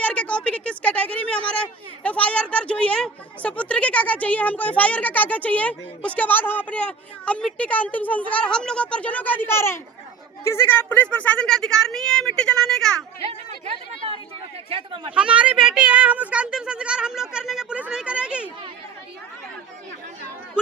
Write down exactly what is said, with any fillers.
के कॉपी के किस कैटेगरी में हमारा एफ आई आर दर्ज हुई है, सपुत्र के कागज चाहिए, हमको एफ आई आर का कागज चाहिए। उसके बाद हम अपने अब मिट्टी का अंतिम संस्कार, हम लोगों पर जनों का अधिकार है, किसी का पुलिस प्रशासन का अधिकार नहीं है मिट्टी जलाने का। हमारी बेटी है, हम उसका अंतिम संस्कार हम लोग करने के, पुलिस नहीं करेगी।